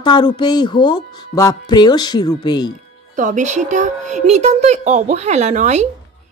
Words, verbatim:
মাতা রূপেই হোক বা প্রেয়সী রূপেই। তবে সেটা নিতান্তই অবহেলা নয়,